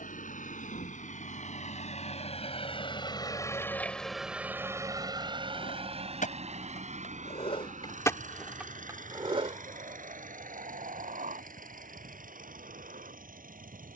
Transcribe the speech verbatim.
(no speech)